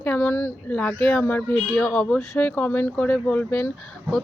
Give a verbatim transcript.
কেমন লাগে আমার ভিডিও অবশ্যই কমেন্ট করে বলবেন।